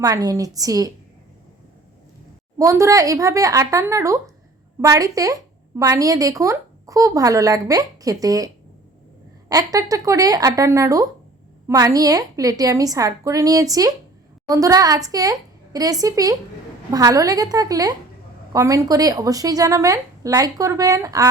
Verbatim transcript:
বানিয়ে নিচ্ছি। বন্ধুরা, এভাবে আটার নাড়ু বাড়িতে বানিয়ে দেখুন, খুব ভালো লাগবে খেতে। একটা একটা করে আটার নাড়ু বানিয়ে প্লেটে আমি সার্ভ করে নিয়েছি। বন্ধুরা, আজকের রেসিপি ভালো লেগে থাকলে কমেন্ট করে অবশ্যই জানাবেন, লাইক করবেন। আর